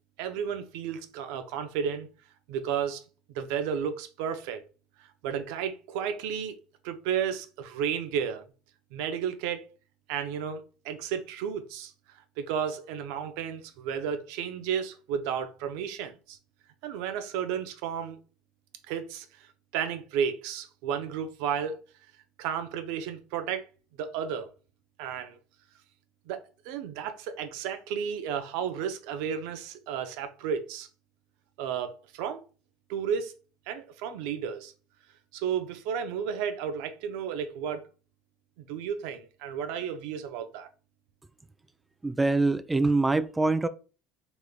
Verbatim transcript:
Everyone feels co- uh, confident because the weather looks perfect, but a guide quietly prepares rain gear, medical kit, and you know exit routes, because in the mountains weather changes without permissions. And when a sudden storm hits, panic breaks one group while calm preparation protect the other. And that, that's exactly uh, how risk awareness uh, separates uh, from tourists and from leaders. So before I move ahead, I would like to know, like, what do you think and what are your views about that? Well, in my point of